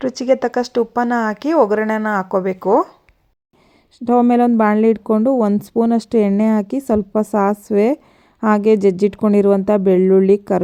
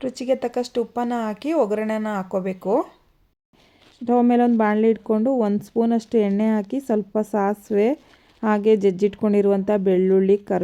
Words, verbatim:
ರುಚಿಗೆ ತಕ್ಕಷ್ಟು ಉಪ್ಪನ್ನು ಹಾಕಿ ಒಗ್ಗರಣೆನ ಹಾಕ್ಕೋಬೇಕು. ಸ್ಟವ್ ಮೇಲೆ ಒಂದು ಬಾಣಲೆ ಇಟ್ಕೊಂಡು ಒಂದು ಸ್ಪೂನಷ್ಟು ಎಣ್ಣೆ ಹಾಕಿ ಸ್ವಲ್ಪ ಸಾಸಿವೆ ಹಾಗೆ ಜಜ್ಜಿಟ್ಕೊಂಡಿರುವಂಥ ಬೆಳ್ಳುಳ್ಳಿ ಕರ್